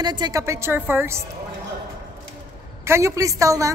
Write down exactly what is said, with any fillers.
I'm gonna take a picture first. Can you please tell them?